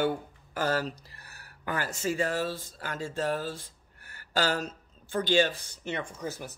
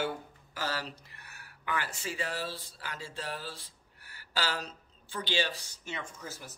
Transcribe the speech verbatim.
So, um, all right, see those? I did those. Um, for gifts, you know, for Christmas.